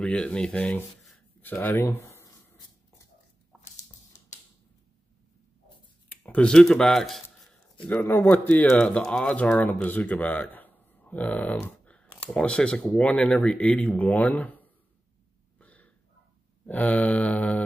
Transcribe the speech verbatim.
we get anything exciting. Bazooka backs. I don't know what the uh, the odds are on a bazooka back. Um, I want to say it's like one in every eighty-one. Uh,